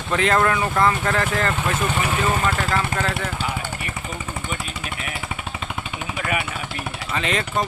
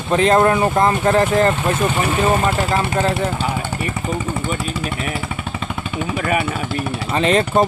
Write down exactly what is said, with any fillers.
પર્યાવરણનું કામ કરે છે, પશુ પંખીઓ માટે કામ કરે છે. અને એક